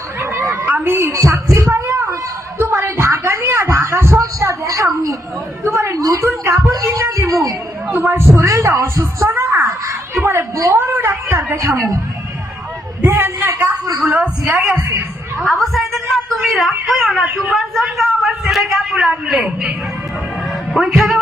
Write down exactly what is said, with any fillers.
আমি চাকরি পাইয়া তোমার ঢাকা নিয়ে ঢাকা শহরটা দেখামু, তোমার নতুন কাপড় কিনা দিব, তোমার শরীরটা অসুস্থ না, তোমার বড় ডাক্তার দেখামু। দেখেন না কাপড় গুলো ছিঁড়া গেছে। আবু সাইদের না তুমি রাগ করো না, তোমার জন্য আমার ছেলে কাপড় আনবে। ওইখানে